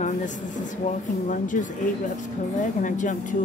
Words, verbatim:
Um, this is this walking lunges, eight reps per leg, and I jump two